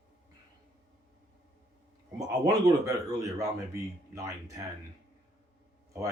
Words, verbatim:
I want to go to bed early, around maybe nine, ten.